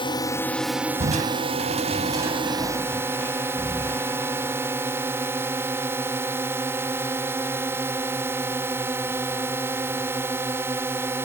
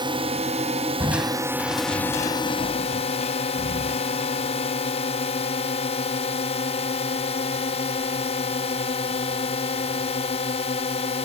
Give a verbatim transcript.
(no speech)